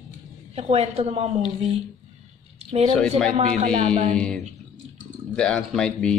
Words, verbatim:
na kwento ng mga movie. Meron so, sila mga kalaban. Be, the aunt might be